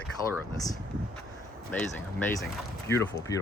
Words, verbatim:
The color of this, amazing, amazing, beautiful, beautiful.